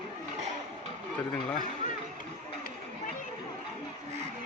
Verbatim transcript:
தெரியுதுங்களா?